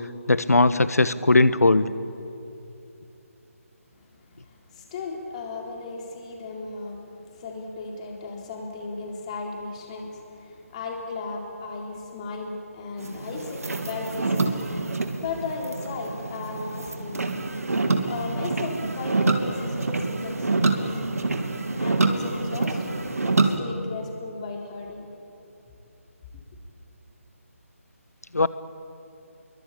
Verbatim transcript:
that small success couldn't hold. Still, uh, when I see them uh, celebrated, uh, something inside me shrinks. I clap, I smile, and I say, well deserved. But uh, inside, I'm asking uh, myself why the consistency looks so easy. Is it just to stay graceful while hurting? You are